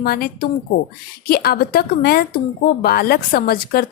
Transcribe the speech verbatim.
माने तुमको, कि अब तक मैं तुमको बालक समझकर